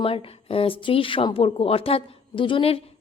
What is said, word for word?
আমার স্ত্রীর সম্পর্ক, অর্থাৎ দুজনের